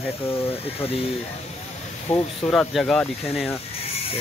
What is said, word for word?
एक इत्थों दी खूबसूरत जगह दिखे ने